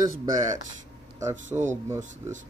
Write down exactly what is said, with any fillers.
This batch, I've sold most of this